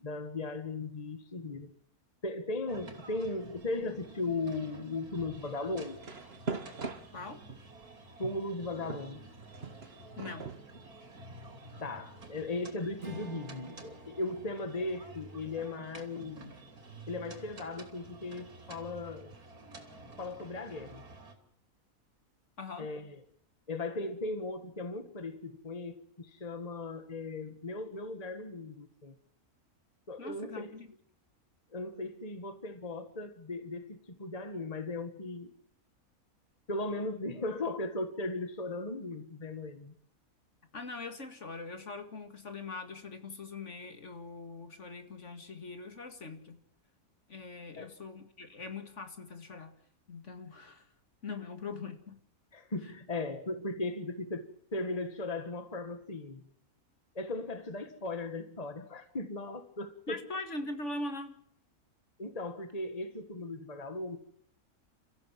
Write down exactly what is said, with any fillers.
da viagem de Chihiro. Tem, tem um. Tem, você já assistiu o, o Túmulo de Vagalume? Qual? Túmulo de Vagalume. Não. Tá, esse é do Estúdio Ghibli. O tema desse, ele é mais. Ele é mais pesado, assim, porque fala. fala sobre a guerra. Aham. É, é, vai ter, tem um outro que é muito parecido com esse, que chama é, Meu, Meu Lugar no Mundo, assim. Nossa, cara. Eu não sei se você gosta de, desse tipo de anime, mas é um que, pelo menos eu sou uma pessoa que termina chorando muito vendo ele. Ah, não, eu sempre choro. Eu choro com Castelo Animado, eu chorei com Suzume, eu chorei com Viagem de Chihiro, eu choro sempre. É, é. Eu sou, é muito fácil me fazer chorar. Então, não é um problema. É, porque esses aqui você termina de chorar de uma forma assim. É que eu não quero te dar spoiler da história, mas nossa. Mas pode, não tem problema não. Então, porque esse O Túmulo de Vagalume,